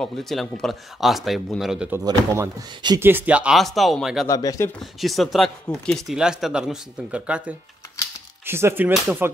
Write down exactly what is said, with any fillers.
Facultățile am cumpărat. Asta e bună rău de tot, vă recomand. Și chestia asta, oh my god, abia aștept. Și să trag cu chestiile astea, dar nu sunt încărcate. Și să filmez când fac